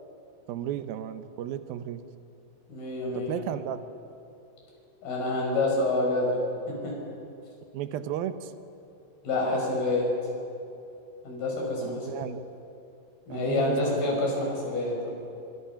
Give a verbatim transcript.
تمريض يا معلم، كلية تمريض. مية انت مية. تلاقيك هندسة. أنا هندسة أه يا جدع. ميكاترونكس. لا، حاسبات. هندسة قسم طب ازاي حاسبات. هندسة؟ ما هي هندسة هندسة فيها قسم حاسبات.